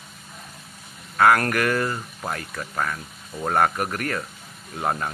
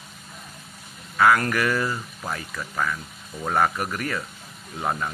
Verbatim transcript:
Angga pai ketan olah kegria lanang